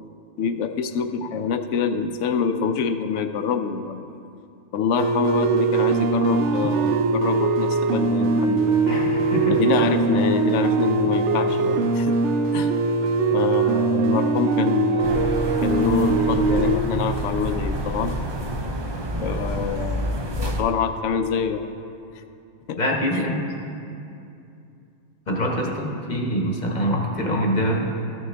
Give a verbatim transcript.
بيبقى في سلوك الحيوانات كده الإنسان ما بيفهموش غير لما يجربه. الله يرحمه بقى اللي كان عايز يجرب آه، جرب واحنا استفدنا يعني الحمد لله. ادينا عرفنا يعني ادينا عرفنا انه ما ينفعش بقى. فالمرحوم كان كان له فضل يعني ان احنا نعرف معلومات زي دي طبعا. آه، وطبعا قعدت تعمل زيه. لا اكيد يعني. فدلوقتي يا اسطى في مثلا انواع كتير قوي من الدول